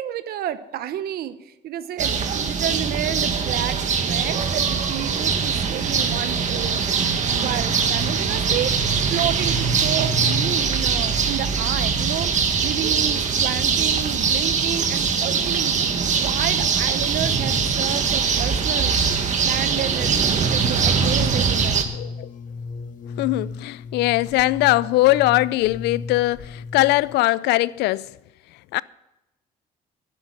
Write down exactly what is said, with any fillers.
with a tiny, you can say, determined black speck that refuses to stay in one place, while simultaneously floating to poke you in, a, in the eye, you know, leaving you slanting, blinking, and ugly. Wide islanders have served a personal landless yes, and the whole ordeal with uh, color co- characters